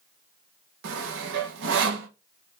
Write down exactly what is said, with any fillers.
(no speech)